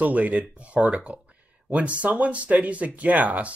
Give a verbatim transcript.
isolated particle. When someone studies a gas,